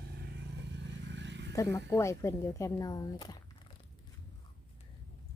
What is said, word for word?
ต้นมะกล้วยเพิ่นอยู่แคมป์นองนี่จ้ะ